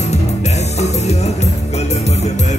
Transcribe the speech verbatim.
දැත් පියාගෙන කලමට